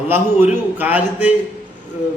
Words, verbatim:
അള്ളാഹു ഒരു കാര്യത്തെ